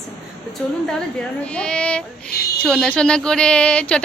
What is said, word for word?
তো চলুন তাহলে বেরোনো যাক। সোনা সোনা করে ছোট